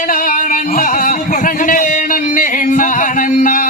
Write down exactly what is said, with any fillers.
நன்னே நன்னே நானண்ணா